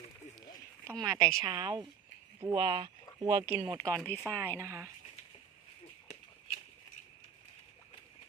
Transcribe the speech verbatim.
ต้องมาแต่เช้าวัววัวกินหมดก่อนพี่ฝ้ายนะคะ